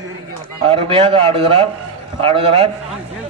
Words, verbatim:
அருமையாக ஆடுகிறார் ஆடுகிறார்